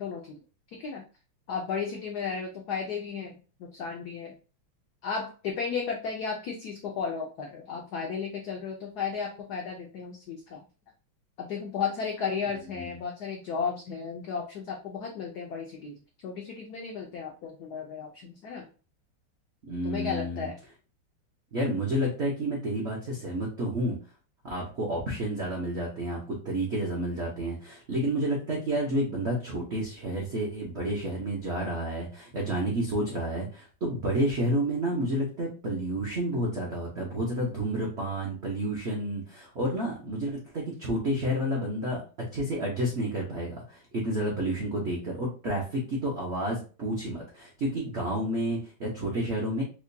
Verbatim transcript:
दोनों की, ठीक है ना। आप बड़ी सिटी में रह रहे हो तो फायदे भी हैं नुकसान भी है। आप डिपेंड ये करता है कि आप किस चीज को फॉलो अप कर रहे हो। आप फायदे लेके चल रहे हो तो फायदे आपको फायदा देते हैं उस चीज का। अब देखो बहुत सारे करियर्स हैं, बहुत सारे जॉब्स हैं, उनके ऑप्शंस आपको बहुत मिलते हैं बड़ी सिटीज, छोटी सिटीज में नहीं मिलते हैं आपको उतने बड़े बड़े ऑप्शंस, है ना। तुम्हें क्या लगता है? यार मुझे लगता है कि मैं तेरी बात से सहमत तो हूँ, आपको ऑप्शन ज़्यादा मिल जाते हैं, आपको तरीके ज़्यादा मिल जाते हैं, लेकिन मुझे लगता है कि यार जो एक बंदा छोटे शहर से बड़े शहर में जा रहा है या जाने की सोच रहा है, तो बड़े शहरों में ना मुझे लगता है पॉल्यूशन बहुत ज़्यादा होता है, बहुत ज़्यादा धूम्रपान, पॉल्यूशन, और ना मुझे लगता है कि छोटे शहर वाला बंदा अच्छे से एडजस्ट नहीं कर पाएगा इतने ज़्यादा पोल्यूशन को देखकर। और ट्रैफिक की तो आवाज़ पूछ ही मत, क्योंकि गांव में या छोटे शहरों में